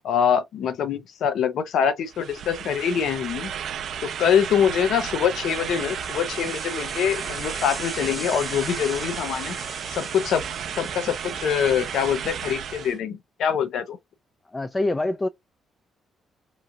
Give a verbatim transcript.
अ, मतलब स लगभग सारा चीज़ तो डिस्कस कर ही लिए हैं हमने। तो कल तू मुझे ना सुबह छह बजे मिल, सुबह छह बजे मिल के हम लोग साथ में चलेंगे और जो भी ज़रूरी सामान है, सब कुछ सब सबका सब कुछ क्या बोलते हैं खरीद के दे देंगे। क्या बोलता है तू? अ, सही है भाई तो